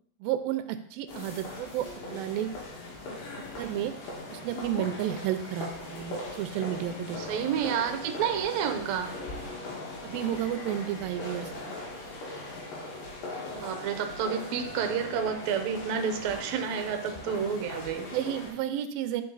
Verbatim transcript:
वो उन अच्छी आदतों को अपनाने चक्कर में उसने अपनी मेंटल हेल्थ खराब कर ली सोशल मीडिया को देख सही में यार, कितना एज है उनका? अभी होगा वो ट्वेंटी फाइव ईयर्स का। बाप रे, तब तो अभी पीक करियर का वक्त है, अभी इतना डिस्ट्रैक्शन आएगा तब तो हो गया भाई। वही वही चीज़ें